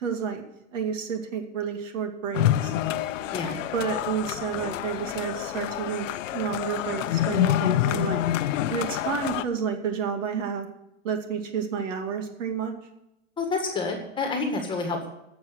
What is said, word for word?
'Cause, like, I used to take really short breaks, Yeah. but instead, like, I decided to start taking longer breaks during the day, and, like, it's fine 'cause, like, the job I have lets me choose my hours pretty much. Oh, that's good. That I think that's really helpful.